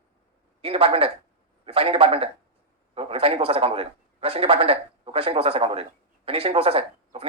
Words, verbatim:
तीन डिपार्टमेंट है, refining department है तो रिफाइनिंग प्रोसेस अकाउंट हो जाएगा, क्रशिंग डिपार्टमेंट है तो क्रशिंग प्रोसेस अकाउंट हो जाएगा, फिनिशिंग प्रोसेस है तो